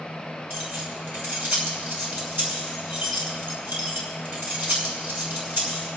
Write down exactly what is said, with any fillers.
(no speech)